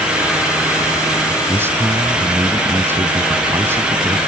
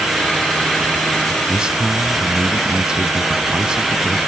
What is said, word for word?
This car made it onto the bicycle collection.